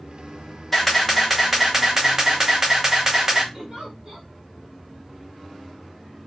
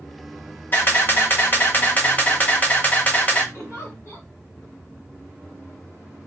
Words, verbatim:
(no speech)